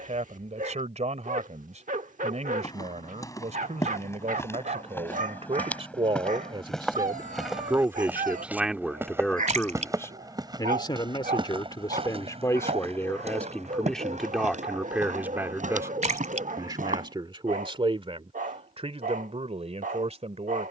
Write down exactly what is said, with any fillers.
happened that Sir John Hawkins, an English mariner, was cruising in the Gulf of Mexico when a terrific squall, as he said, drove his ships landward to Veracruz, and he sent a messenger to the Spanish viceroy there asking permission to dock and repair his battered vessel. Spanish masters, who enslaved them, treated them brutally and forced them to work